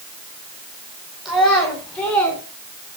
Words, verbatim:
I like this.